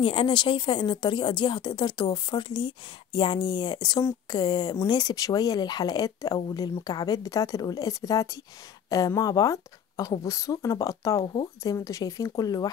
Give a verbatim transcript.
انا شايفة ان الطريقة دي هتقدر توفر لي يعني سمك مناسب شوية للحلقات او للمكعبات بتاعة القلقاس بتاعتي مع بعض. اهو بصوا انا بقطعه اهو زي ما انتوا شايفين كل واحدة